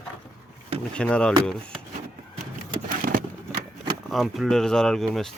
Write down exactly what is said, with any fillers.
Bunu kenara alıyoruz. Ampulleri zarar görmesi